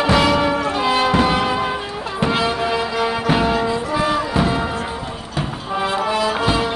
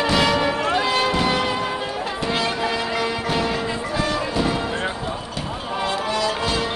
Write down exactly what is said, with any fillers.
(no speech)